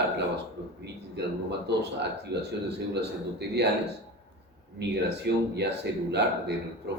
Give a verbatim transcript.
la vasculopilítica neumatosa, activación de células endoteliales, migración ya celular de nuestro